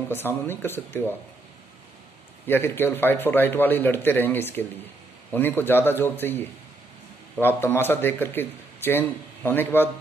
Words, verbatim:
उनका सामना नहीं कर सकते हो आप, या फिर केवल फाइट फॉर राइट वाले ही लड़ते रहेंगे इसके लिए, उन्हीं को ज़्यादा जॉब चाहिए और आप तमाशा देख करके चेंज होने के बाद